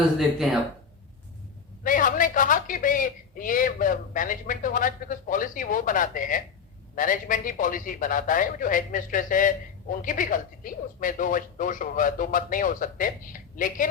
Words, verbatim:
देखते हैं आप? नहीं, हमने कहा कि भाई ये मैनेजमेंट तो होना चाहिए, बिकॉज पॉलिसी वो बनाते हैं, मैनेजमेंट ही पॉलिसी बनाता है। जो हेड मिस्ट्रेस है उनकी भी गलती थी, उसमें दो दो दो मत नहीं हो सकते, लेकिन